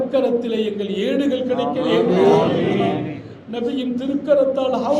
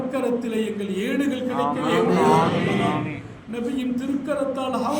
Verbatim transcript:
திருக்கரத்திலே எங்கள் ஏடுகள் கிடைக்க வேண்டும். நபியின் திருக்கரத்தால்